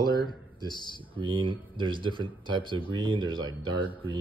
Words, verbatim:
color. This green, there's different types of green. There's like dark green.